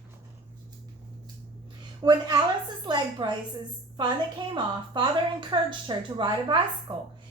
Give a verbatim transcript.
When Alice's leg braces finally came off, Father encouraged her to ride a bicycle.